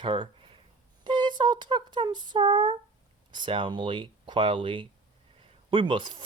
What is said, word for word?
her. Diesel took them, sir, Samly quietly. We must